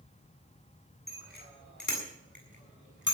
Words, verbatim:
(no speech)